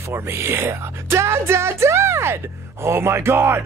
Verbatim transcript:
For me, yeah. Dad, Dad, Dad! Oh my God!